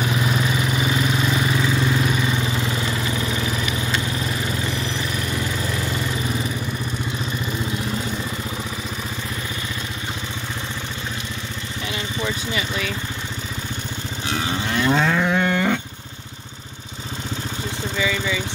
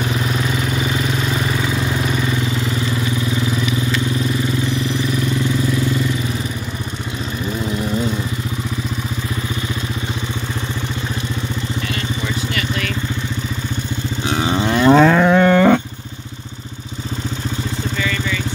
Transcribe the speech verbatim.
And unfortunately,